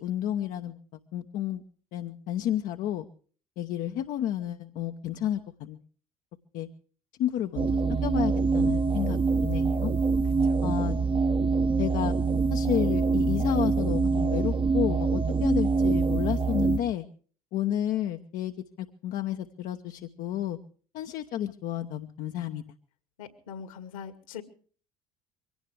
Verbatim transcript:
운동이라는 뭔가 공통된 관심사로 얘기를 해 보면은 어 괜찮을 것 같네요. 그렇게 친구를 먼저 사귀어 봐야겠다는 생각이 드네요. 그쵸. 아 제가 사실 이 이사 와서 너무 좀 외롭고 막 어떻게 해야 될지 몰랐었는데 오늘 제 얘기 잘 공감해서 들어 주시고 현실적인 조언 너무 감사합니다. 네. 너무 감사 실